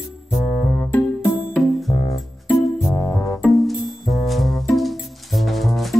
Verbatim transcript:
(no speech)